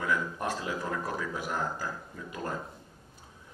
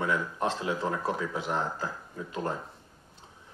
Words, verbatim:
astelee tuonne kotipesään, että nyt tulee